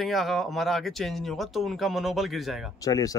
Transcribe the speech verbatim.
हमारा आगे चेंज नहीं होगा तो उनका मनोबल गिर जाएगा। चलिए सर।